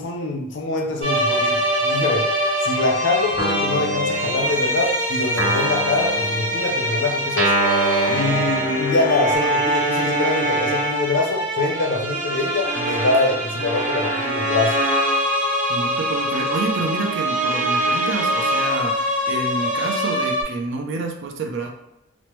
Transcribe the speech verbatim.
son, son momentos muy porque dije, a ver, si la jalo, pues no alcanza a jalar de verdad, y donde me da la cara, pues imagínate el relajo que es eso. Y ya la hacer que puse bien grande, que hacer un brazo frente a la frente de ella, y le da el cigarro de el brazo. No te puedo creer. Oye, pero mira que por lo que me cuentas, o sea, en caso de que no hubieras puesto el brazo